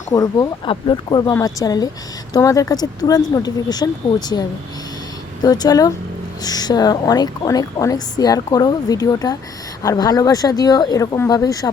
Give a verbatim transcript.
করব আপলোড করব আমার চ্যানেলে তোমাদের কাছে তুরন্ত নোটিফিকেশন পৌঁছে যাবে। তো চলো অনেক অনেক অনেক শেয়ার করো ভিডিওটা আর ভালোবাসা দিও, এরকমভাবেই